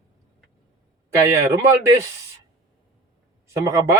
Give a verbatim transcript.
Kaya Romualdez sa Macabay